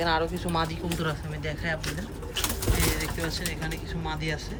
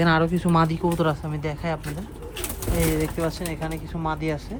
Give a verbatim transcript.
এখানে আরো কিছু মাদি কবুতর আছে, আমি দেখাই আপনাদের। এই দেখতে পাচ্ছেন এখানে কিছু মাদি আছে।